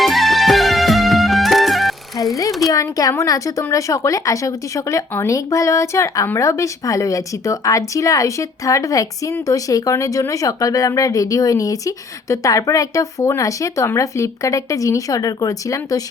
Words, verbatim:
Hello everyone, কেমন আছো তোমরা সকলে? আশা করছি সকলে অনেক ভালো আছো আর আমরাও বেশ ভালোই আছি। তো আজ ছিল আয়ুষের থার্ড ভ্যাকসিন, তো সেই কারণের জন্য সকালবেলা আমরা রেডি হয়ে নিয়েছি। তো তারপর একটা ফোন আসে, তো আমরা ফ্লিপকার্টে একটা জিনিস অর্ডার করেছিলাম, তো